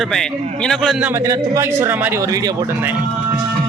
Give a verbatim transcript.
எனக்குள்ள இருந்து பார்த்தீங்கன்னா துப்பாக்கி சுடுற மாதிரி ஒரு வீடியோ போட்டிருந்தேன்.